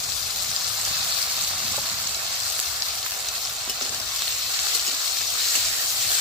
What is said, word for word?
(no speech)